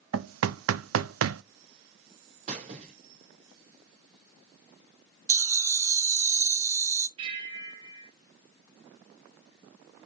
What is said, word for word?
(no speech)